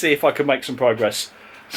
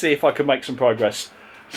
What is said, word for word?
see if I can make some progress.